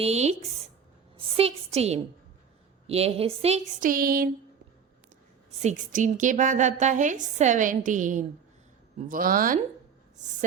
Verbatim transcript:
Six sixteen, ये है sixteen. Sixteen के बाद आता है सेवेंटीन, वन